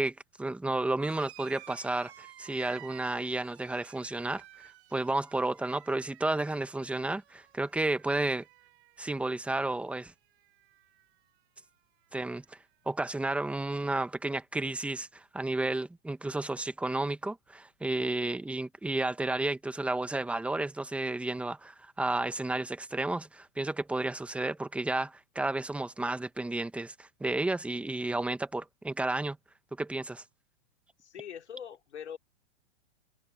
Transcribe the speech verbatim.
no, lo mismo nos podría pasar si alguna I A nos deja de funcionar, pues vamos por otra, ¿no? Pero si todas dejan de funcionar, creo que puede simbolizar o este, ocasionar una pequeña crisis a nivel incluso socioeconómico eh, y, y alteraría incluso la bolsa de valores, no sé, yendo a, a escenarios extremos. Pienso que podría suceder porque ya cada vez somos más dependientes de ellas y, y aumenta por en cada año. ¿Tú qué piensas? Sí, eso, pero